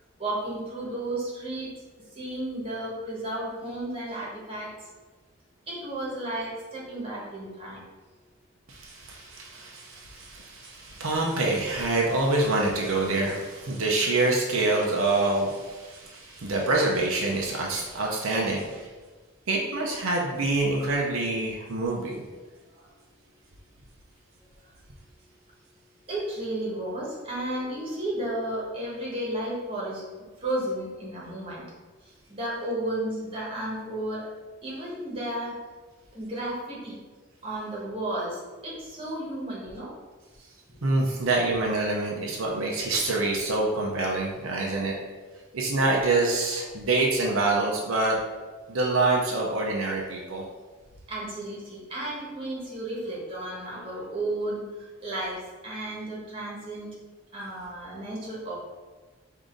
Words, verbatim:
Walking through those streets, seeing the preserved homes and artifacts, it was like stepping back in time. Pompeii, I've always wanted to go there. The sheer scale of the preservation is outs- outstanding. It must have been incredibly moving. It really was, and you see the everyday life froz- frozen in a moment. The ovens, the amphor, even the graffiti on the walls. It's so human, you know. Mm, that human element is what makes history so compelling, uh, isn't it? It's not just dates and battles, but the lives of ordinary people. Absolutely, and it makes you reflect on our own lives and the transient uh, nature of